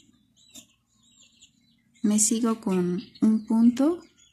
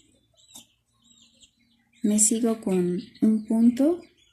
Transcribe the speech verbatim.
Me sigo con un punto